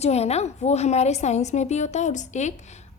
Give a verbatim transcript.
जो है ना वो हमारे साइंस में भी होता है और एक